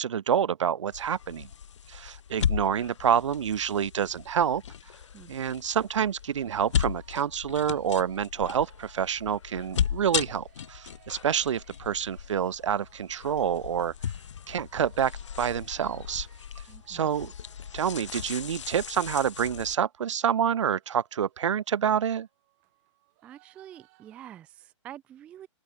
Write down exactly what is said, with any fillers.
an adult about what's happening. Ignoring the problem usually doesn't help, and sometimes getting help from a counselor or a mental health professional can really help, especially if the person feels out of control or can't cut back by themselves. So tell me, did you need tips on how to bring this up with someone or talk to a parent about it? Actually, yes. I'd really